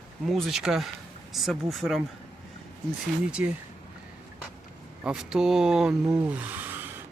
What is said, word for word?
Музичка з сабвуфером Infinity. Авто, ну,